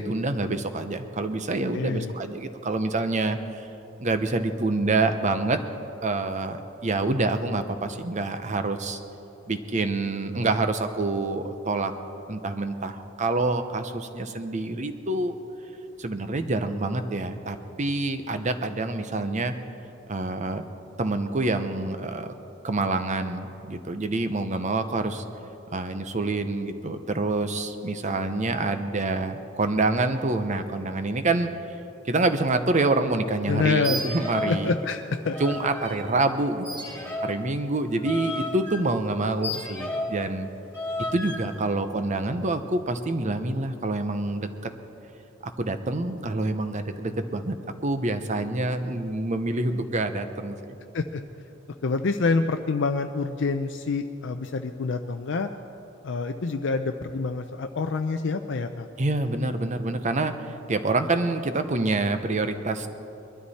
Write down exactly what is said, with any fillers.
Ditunda nggak besok aja? Kalau bisa ya udah besok aja gitu. Kalau misalnya nggak bisa ditunda banget, eee, ya udah aku nggak apa-apa sih, nggak harus bikin nggak harus aku tolak mentah-mentah. Kalau kasusnya sendiri tuh sebenarnya jarang banget ya, tapi ada kadang misalnya, eee, temenku yang, eee, kemalangan gitu. Jadi mau nggak mau aku harus, eee, nyusulin gitu. Terus misalnya ada kondangan tuh. Nah, kondangan ini kan kita nggak bisa ngatur ya orang mau nikahnya hari Bener. hari Jumat, hari Rabu, hari Minggu. Jadi itu tuh mau nggak mau sih. Dan itu juga kalau kondangan tuh aku pasti milah-milah kalau emang deket aku dateng, kalau emang nggak deket-deket banget aku biasanya memilih untuk nggak dateng sih. Oke, berarti selain pertimbangan urgensi, eee, bisa ditunda atau enggak, eee, itu juga ada pertimbangan soal orangnya siapa ya, Kak? Iya, benar benar benar. Karena tiap orang kan kita punya prioritas